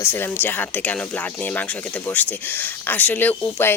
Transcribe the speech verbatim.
বলছিলাম যে হাতে কেন ব্লাড নিয়ে মাংস খেতে বসছি, আসলে উপায়